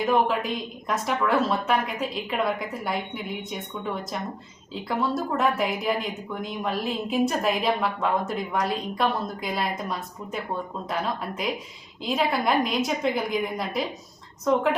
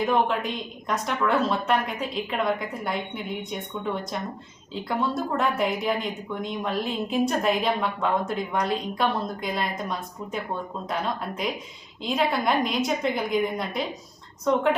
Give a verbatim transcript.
ఏదో ఒకటి కష్టపడ మొత్తానికైతే ఇక్కడ వరకైతే లైఫ్ని లీడ్ చేసుకుంటూ వచ్చాము. ఇక ముందు కూడా ధైర్యాన్ని ఎదుర్కొని మళ్ళీ ఇంకించ ధైర్యం మాకు భగవంతుడు ఇవ్వాలి, ఇంకా ముందుకు వెళ్ళాలని అయితే మనస్ఫూర్తిగా కోరుకుంటాను. అంతే. ఈ రకంగా నేను చెప్పగలిగేది ఏంటంటే, సో ఒకటే